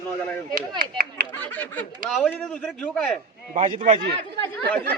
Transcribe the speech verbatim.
नावाची दुसरे घेऊ काय भाजीत भाजी